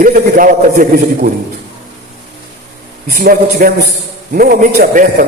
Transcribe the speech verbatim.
Igreja de Gálatas e a igreja de Corinto. E se nós não tivermos não a mente aberta,